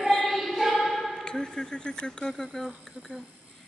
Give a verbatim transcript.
Go, go, go, go, go, go, go, go, go, go.